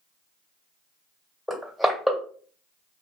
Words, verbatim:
(no speech)